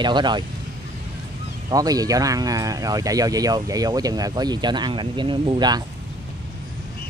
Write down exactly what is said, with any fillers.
đâu hết rồi. Có cái gì cho nó ăn rồi chạy vô chạy vô chạy vô cái chừng là có gì cho nó ăn là nó bu ra.